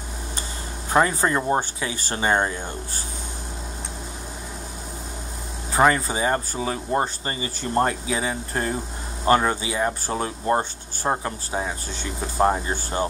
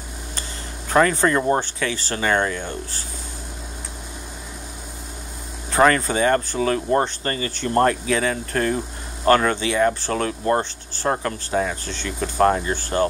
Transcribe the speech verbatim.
Train for your worst case scenarios. Train for the absolute worst thing that you might get into under the absolute worst circumstances you could find yourself